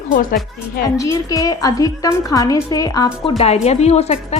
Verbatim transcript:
हो सकती है। अंजीर के अधिकतम खाने से आपको डायरिया भी हो सकता है।